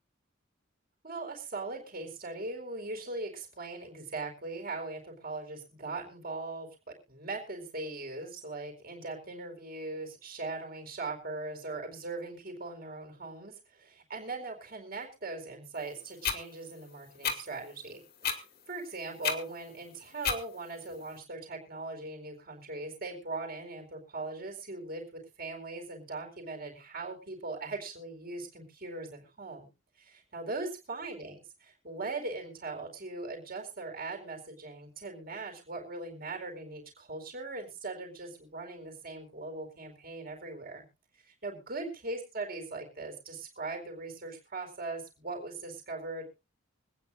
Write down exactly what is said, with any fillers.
Well, a solid case study will usually explain exactly how anthropologists got involved, what methods they used, like in depth interviews, shadowing shoppers, or observing people in their own homes. And then they'll connect those insights to changes in the marketing strategy. For example, when Intel wanted to launch their technology in new countries, they brought in anthropologists who lived with families and documented how people actually used computers at home. Now, those findings led Intel to adjust their ad messaging to match what really mattered in each culture instead of just running the same global campaign everywhere. Now, good case studies like this describe the research process, what was discovered,